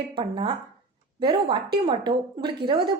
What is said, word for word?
பண்ணால் வெறும் வட்டி மட்டும் உங்களுக்கு இருபது